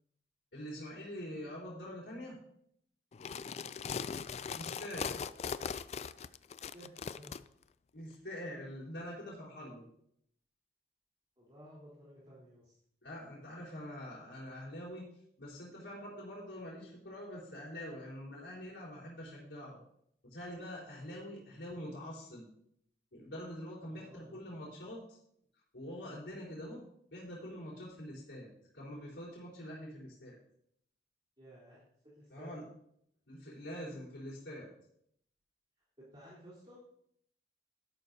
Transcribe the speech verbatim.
الاسماعيلي هبط درجة تانية. يستاهل. يستاهل، ده انا كده فرحان له. والله هبط درجة تانية يا اسطى. لا انت عارف انا انا اهلاوي، بس انت فاهم برضه برضه ماليش في الكوره قوي، بس اهلاوي يعني لما الاهلي يلعب احب اشجعه. وسهلي بقى اهلاوي اهلاوي متعصب، لدرجه ان هو كان بيحضر اه. كل الماتشات. وهو قدنا كده اهو، بيحضر كل الماتشات في الاستاد، كان ما بيفوتش ماتش الاهلي في الاستاد. ياه، في الاستاد. اه. في لازم في الاستاد. انت عارف يا اسطى،